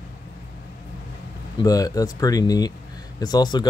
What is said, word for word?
But that's pretty neat. It's also got